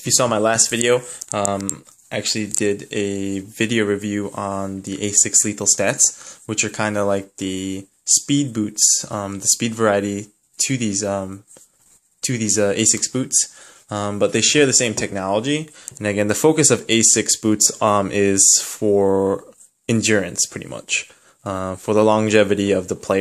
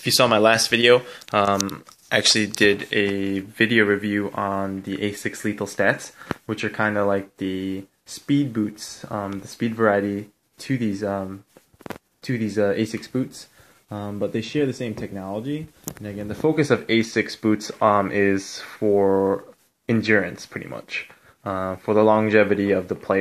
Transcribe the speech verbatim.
If you saw my last video, um, I actually did a video review on the ASICS Lethal Stats, which are kind of like the speed boots, um, the speed variety to these um, to these uh, ASICS boots. Um, but they share the same technology. And again, the focus of ASICS boots um, is for endurance, pretty much, uh, for the longevity of the player.